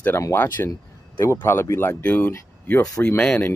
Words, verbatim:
that I'm watching, they would probably be like, dude, you're a free man and